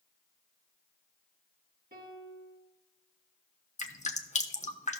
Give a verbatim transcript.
(no speech)